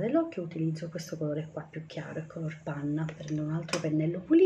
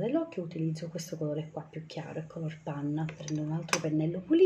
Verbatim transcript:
dell'occhio utilizzo questo colore qua più chiaro, è color panna. Prendo un altro pennello pulito